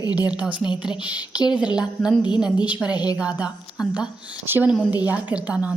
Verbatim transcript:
ಈಡೇರ್ತಾವೆ ಸ್ನೇಹಿತರೆ. ಕೇಳಿದ್ರಲ್ಲ, ನಂದಿ ನಂದೀಶ್ವರ ಹೇಗಾದ ಅಂತ, ಶಿವನ ಮುಂದೆ ಯಾಕೆ ಇರ್ತಾನ